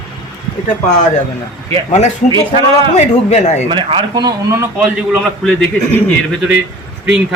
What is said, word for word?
এটা পাওয়া যাবে না, মানে সুতো কোনো রকমই ঢুকবে না, মানে আর কোনো অন্যান্য কল যেগুলো আমরা খুলে দেখেছি এর ভেতরে স্প্রিং